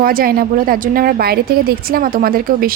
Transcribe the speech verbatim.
পাওয়া যায় না বলে, তার জন্য আমরা বাইরে থেকে দেখছিলাম আর তোমাদেরকেও বেশি